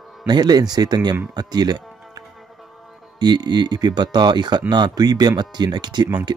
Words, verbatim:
na hele in se tangem atile i i ipi bata i khatna tuibem atin akitit mangkit